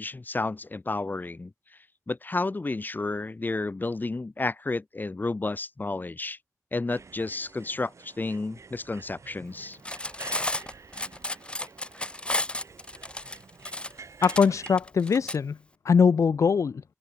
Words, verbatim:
sounds empowering, but how do we ensure they're building accurate and robust knowledge and not just constructing misconceptions? A constructivism, a noble goal.